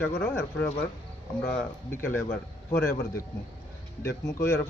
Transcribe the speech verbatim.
করো, এরপরে আবার আমরা বিকেলে আবার পরে আবার দেখবো দেখবো কই